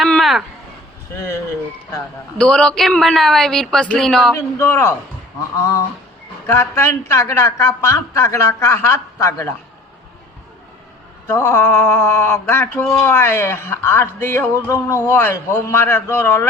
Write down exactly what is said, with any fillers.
માં દોરો કેમ બનાવાય વીરપસલીનો? દોરો કા ત્રણ તાગડા કા પાંચ તાગડા કા સાત તાગડા તો ગાંઠું હોય આઠ દી ઉજવણું હોય બહુ મારે દોરો